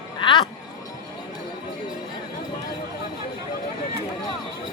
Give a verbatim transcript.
Ah!